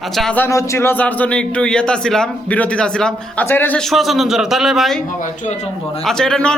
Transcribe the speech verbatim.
আচ্ছা আজান হচ্ছিল যার জন্য একটু ইয়েতে ছিলাম, বিরতিতে ছিলাম। আচ্ছা এটা হচ্ছে সোয়া চন্দন জোড়া তাহলে ভাই? আচ্ছা এটা